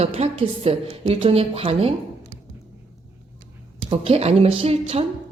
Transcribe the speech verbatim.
practice 일종의 관행, 오케이? 아니면 실천.